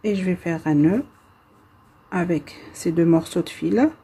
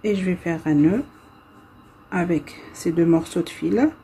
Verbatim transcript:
Et je vais faire un nœud avec ces deux morceaux de fil.